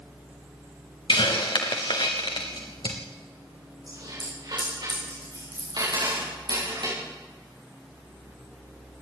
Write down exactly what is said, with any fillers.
(no speech)